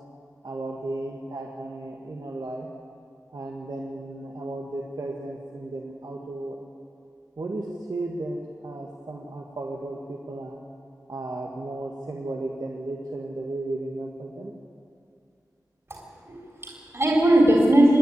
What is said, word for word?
about the impact on your inner life, and then about their presence in the outer world. Would you say that uh, some unforgettable people are, are more symbolic than literal in the way we remember them? I would definitely